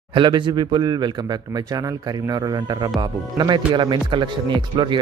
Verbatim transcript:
Hello busy people, welcome back to my channel. Karimnagar అంటారా బాబు. మనమైతే ఇలా మెన్స్ కలెక్షన్ ని ఎక్స్ప్లోర్